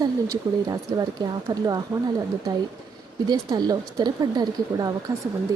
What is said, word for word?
విదేశాల నుంచి కూడా ఈ రాశుల వారికి ఆఫర్లు ఆహ్వానాలు అందుతాయి. విదేశాల్లో స్థిరపడడానికి కూడా అవకాశం ఉంది.